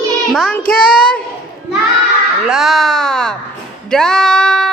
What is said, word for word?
Monkey. Love. Love. Dog.